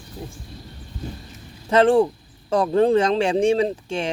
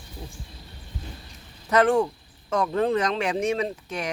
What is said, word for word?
ถ้าลูกออกเหลืองๆแบบนี้มันแก่